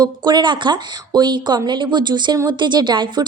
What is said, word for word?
stove করে রাখা ওই কমলালেবু জুসের মধ্যে যে ড্রাই ফ্রুটস